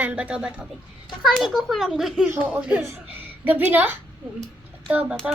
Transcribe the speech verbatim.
Bato, bato. Nakaligo ko lang gabi. Oo, guys. Gabi na? Bato, bato.